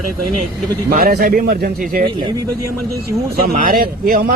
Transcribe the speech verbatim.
મારે સાહેબ ઇમરજન્સી છે એટલે એવી બધી ઇમરજન્સી હું છે મારે એ